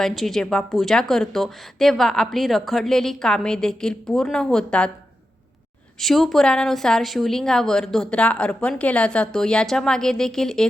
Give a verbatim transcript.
देवांची जेव्हा पूजा करतो तेव्हा आपली रखडलेली कामे देखील पूर्ण होतात. शिवपुराणानुसार शिवलिंगावर धोतरा अर्पण केला जातो. याच्या मागे देखील एक